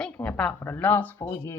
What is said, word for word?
thinking about for the last four years.